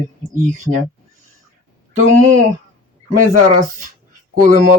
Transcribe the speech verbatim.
їхня. Тому ми зараз колемо